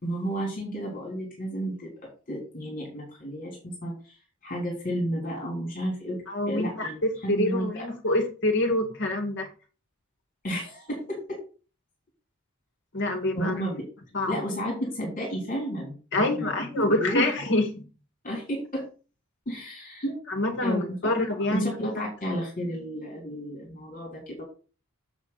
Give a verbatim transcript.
ما هو عشان كده باقول لِك لازم تبقى بت يعني ما تخلّيهاش مثلًا حاجة فيلم بقى ومش عارفة إيه آه، وك ومين لأ، تحت يعني حد السرير منهم ومين يبقى فوق السرير والكلام ده. لأ، بيبقى وهُم ب لأ، صعب. وساعات بتصدّقي فعلًا، أيوه، يعني أيوه، بيروحوا بتخافي. أيوه. عامةً آآ، إن شاء الله بنجرّب إن يعني شاء الله كده تعدّي على خير ال ال الموضوع ده كده.